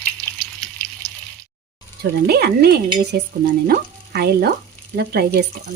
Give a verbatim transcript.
చూడండి అన్నీ వేసేసుకున్నాను నేను ఆయిల్లో ఇలా ఫ్రై చేసుకోవాలి.